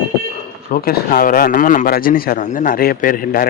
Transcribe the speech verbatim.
லோகேஷ் அவரை நம்ம நம்ம ரஜினி சார் வந்து நிறைய பேர் டேரக்ட்